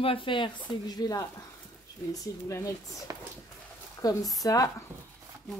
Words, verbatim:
qu'on va faire, c'est que je vais la... Je vais essayer de vous la mettre comme ça.